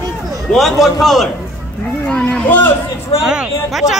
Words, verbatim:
One, what color? Close, it's red and black.